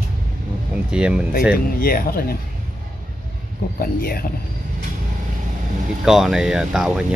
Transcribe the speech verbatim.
con chia mình đây xem dè hết rồi nha, có cành dè hết rồi. Cái co này tạo hình